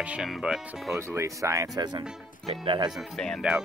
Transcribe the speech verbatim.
but supposedly science hasn't, that hasn't fanned out